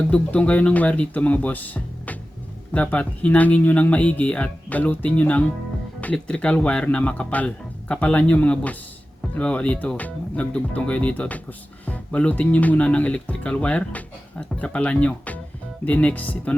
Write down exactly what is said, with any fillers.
Pagdugtong kayo ng wire dito mga boss, dapat hinangin nyo ng maigi at balutin nyo ng electrical wire na makapal. Kapalan nyo mga boss. Halimbawa dito, nagdugtong kayo dito, tapos balutin nyo muna ng electrical wire at kapalan nyo. Then next, ito